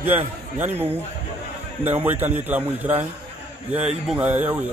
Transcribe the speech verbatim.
Bien, Yanni Moumou, nous avons un canier qui a été